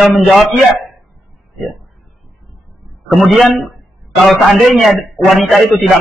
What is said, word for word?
menjawab iya. Ya. Kemudian kalau seandainya wanita itu tidak